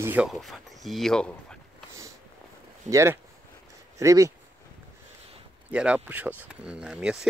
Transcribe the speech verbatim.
Johan, Johan. Gyere, Ribi. Gyere apusos. Nem jössz?